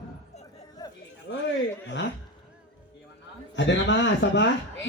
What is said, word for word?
Oi. Hah? Ada nama asap ah?